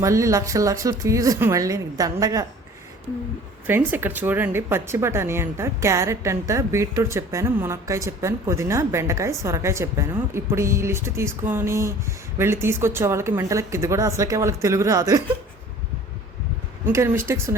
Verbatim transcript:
మళ్ళీ లక్షల లక్షల ఫీజు మళ్ళీ దండగా. ఫ్రెండ్స్ ఇక్కడ చూడండి, పచ్చి బఠానీ అంట, క్యారెట్ అంట, బీట్రూట్ చెప్పాను, మునక్కాయ చెప్పాను, పుదీనా, బెండకాయ, సొరకాయ చెప్పాను. ఇప్పుడు ఈ లిస్ట్ తీసుకొని వెళ్ళి తీసుకొచ్చే వాళ్ళకి మెంటలకి ఇది కూడా అసలుకే వాళ్ళకి తెలుగు రాదు. ఇంకా మిస్టేక్స్ ఉన్నాయి.